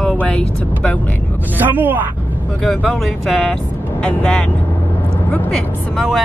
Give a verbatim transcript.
our way to bowling. We're gonna, Samoa! We're going bowling first and then rugby, Samoa.